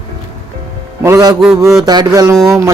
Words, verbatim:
మునగాకు, తాటి బెల్లము,